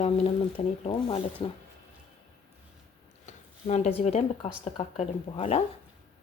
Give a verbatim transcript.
ምንም እንትን የለውም ማለት ነው። እና እንደዚህ በደንብ ካስተካከልን በኋላ